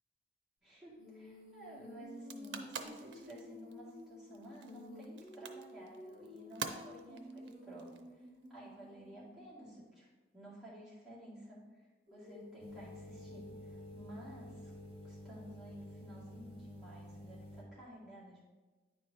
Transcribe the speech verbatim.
É, mas assim, se você estivesse numa situação: "Ah, não tenho que trabalhar", eu e não estou em época de prova, aí valeria a pena, se tipo, não faria diferença você tentar insistir. Mas estamos aí no finalzinho de maio, você deve estar carregada já.